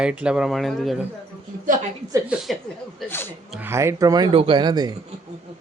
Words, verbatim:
हाईटला प्रमाणे तुझ्या हाईट प्रमाणे डोकं आहे ना ते.